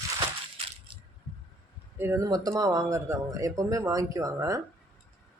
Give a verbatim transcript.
இது வந்து மொத்தமாக வாங்குறது அவங்க எப்போவுமே வாங்கிக்குவாங்க.